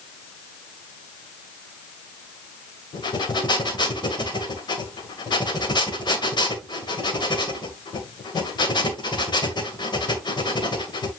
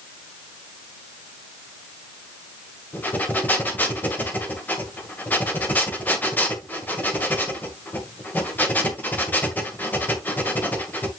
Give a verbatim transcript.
(no speech)